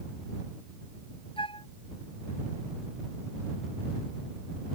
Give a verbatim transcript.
(no speech)